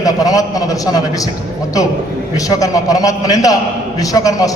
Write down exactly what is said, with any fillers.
ಪರಮಾತ್ಮನ ದರ್ಶನ ಲಭಿಸಿತು ಮತ್ತು ವಿಶ್ವಕರ್ಮ ಪರಮಾತ್ಮನಿಂದ ವಿಶ್ವಕರ್ಮ